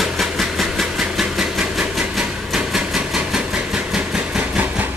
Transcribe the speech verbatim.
(no speech)